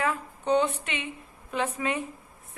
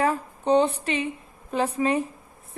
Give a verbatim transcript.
cos t plus में